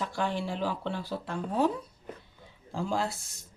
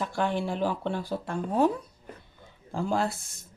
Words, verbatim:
taka hinaluan ko ng sotanghon. Tamas